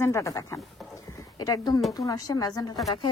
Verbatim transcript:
ম্যাজেন্টাটা দেখেন, এটা একদম নতুন আসছে ম্যাজেন্টাটা দেখেন।